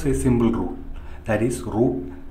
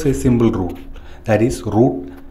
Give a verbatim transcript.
a simple rule, that is root